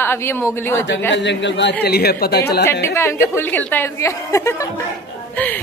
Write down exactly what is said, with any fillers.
अब ये मोगली हो चुका है। जंगल जंगल बात चली है, पता चला। चट्टी पहन के फूल खिलता है इसके।